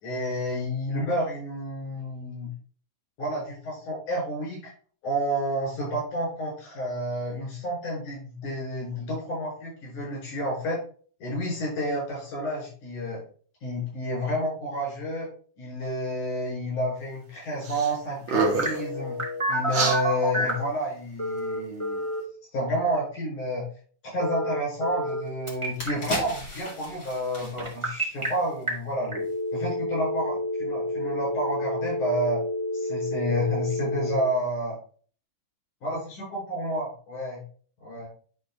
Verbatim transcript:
et il meurt une, voilà, d'une façon héroïque en se battant contre euh, une centaine de- de- d'autres mafieux qui veulent le tuer en fait. Et lui, c'était un personnage qui, euh, qui, qui est vraiment courageux. Il, euh, il avait une présence, un charisme. Il, euh, et voilà, il- c'est vraiment un film euh, très intéressant de, de- qui est vraiment bien connu. Bah, bah, bah, je sais pas, euh, voilà, le, le fait que tu l'as pas, tu, l'as- tu ne l'as pas regardé, bah, c'est c'est- c'est déjà. Voilà, c'est choquant pour moi. Ouais, ouais.